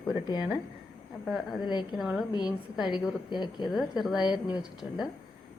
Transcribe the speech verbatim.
പുരട്ടിയാണ്. അപ്പോൾ അതിലേക്ക് നമ്മൾ ബീൻസ് കഴുകി വൃത്തിയാക്കിയത് ചെറുതായി അരിഞ്ഞ് വെച്ചിട്ടുണ്ട്.